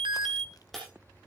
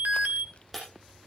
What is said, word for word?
(no speech)